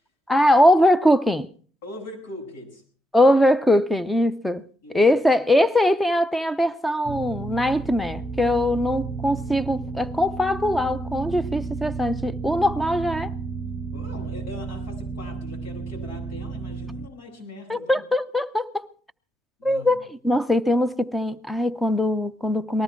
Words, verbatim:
Ah, overcooking. Overcooked. Overcooking, isso. Esse, é- esse aí tem a, tem a versão Nightmare, que eu não consigo é, confabular o quão difícil e estressante. O normal já é. Não, eu, eu- a fase quatro já quero quebrar a tela, imagina no Nightmare também. Não. Nossa, e tem umas que tem. Ai, quando, quando começa